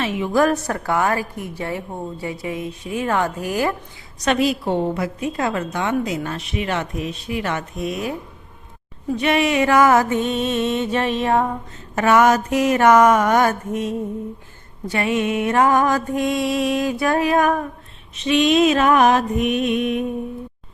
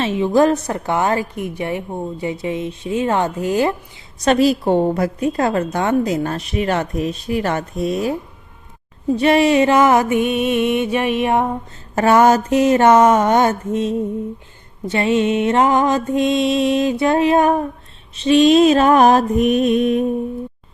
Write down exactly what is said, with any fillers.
युगल सरकार की जय हो। जय जय श्री राधे। सभी को भक्ति का वरदान देना। श्री राधे श्री राधे। जय राधे जया राधे राधे, जय राधे जया श्री राधे।